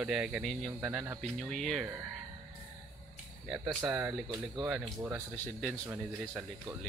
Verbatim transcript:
Dahil kaninyong tanan, Happy New Year. Dito sa liko-liko, ani Boras Residence man diri sa liko-liko.